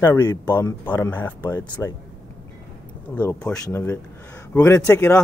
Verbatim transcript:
not really bottom, bottom half, but it's like a little portion of it. We're gonna take it off